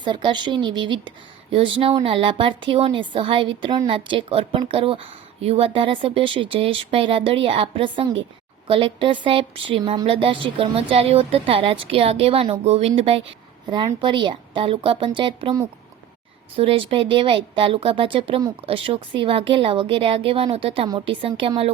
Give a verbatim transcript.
સરકારશ્રીની વિવિધ યોજનાઓના લાભાર્થીઓને સહાય વિતરણના ચેક અર્પણ કરવા યુવા ધારાસભ્ય શ્રી જયેશભાઈ રાદડિયા આ પ્રસંગે કલેક્ટર સાહેબ શ્રી, મામલતદારશ્રી, કર્મચારીઓ તથા રાજકીય આગેવાનો ગોવિંદભાઈ રાણપરિયા, તાલુકા પંચાયત પ્રમુખ સુરેશભાઈ દેવાઈ, તાલુકા ભાજપ પ્રમુખ અશોકસિંહ વાઘેલા વગેરે આગેવાનો તથા મોટી સંખ્યામાં